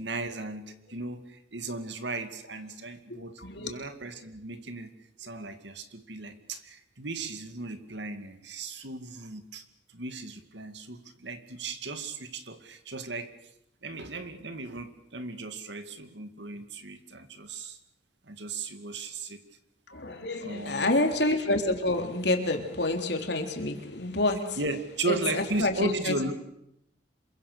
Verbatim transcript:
nice and you know is on his rights and is trying, but the other person is making it sound like you're stupid. Like the way she's even replying, eh, she's so rude. The way she's replying, so rude. Like she just switched up. She was like, let me let me let me even let me just try to even go into it and just and just see what she said. I actually, first of all, get the point you're trying to make, but Yeah, she was it's like, please, what is your infatuation.